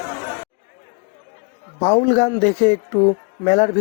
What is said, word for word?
বাউল গান দেখে একটু মেলার